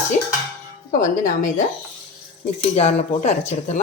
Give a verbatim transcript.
இப்போ வந்து நாம் இதை மிக்ஸி ஜாரில் போட்டு அரைச்சி எடுத்துடலாம்.